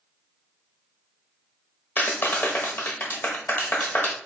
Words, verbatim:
(no speech)